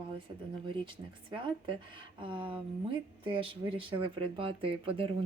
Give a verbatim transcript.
До новорічних свят ми теж вирішили придбати подарунок